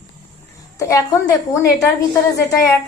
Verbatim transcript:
তো এখন দেখুন এটার ভিতরে যেটা অ্যাড